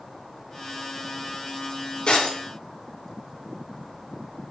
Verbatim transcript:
(no speech)